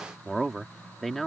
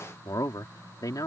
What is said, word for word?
Moreover, they now